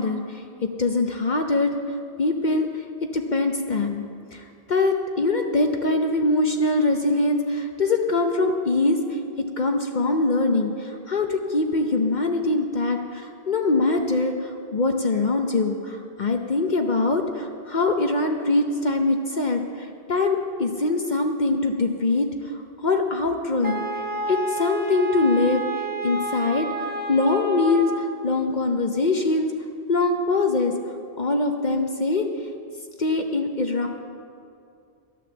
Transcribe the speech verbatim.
It doesn't harden people, it depends them. That you know that kind of emotional resilience doesn't come from ease, it comes from learning how to keep your humanity intact no matter what surrounds you. I think about how Iran treats time itself. Time isn't something to defeat or outrun, it's something to live inside. Long meals, long conversations, long pauses, all of them say stay in Iran.